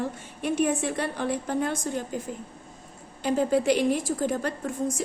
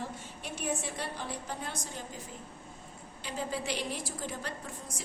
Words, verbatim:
yang dihasilkan oleh panel surya P V. M P P T ini juga dapat berfungsi